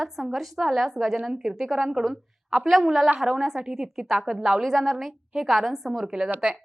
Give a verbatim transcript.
संघर्ष झाल्यास गजानन कीर्तीकरांकडून आपल्या मुलाला हरवण्यासाठी तितकी ताकद लावली जाणार नाही हे कारण समोर केले जात आहे।